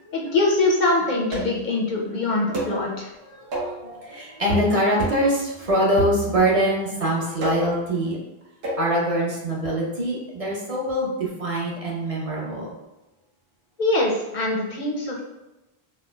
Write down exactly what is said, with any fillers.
It gives you something to dig into beyond the plot. And the characters, Frodo's burden, Sam's loyalty, Aragorn's nobility, they're so well defined and memorable. Yes, and the themes of